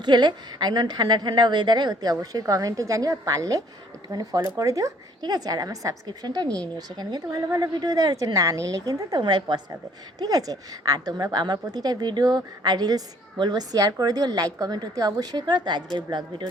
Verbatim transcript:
খেলে একদম ঠান্ডা ঠান্ডা ওয়েদারে অতি অবশ্যই কমেন্টে জানিও, আর পারলে একটুখানি ফলো করে দিও, ঠিক আছে। আর আমার সাবস্ক্রিপশানটা নিয়ে নিও, সেখানে কিন্তু ভালো ভালো ভিডিও দেওয়া হচ্ছে, না নিলে কিন্তু তোমরাই পস্তাবে, ঠিক আছে। আর তোমরা আমার প্রতিটা ভিডিও আর রিলস বলবো শেয়ার করে দিও, লাইক কমেন্ট অতি অবশ্যই করো। তো আজকের ব্লগ ভিডিও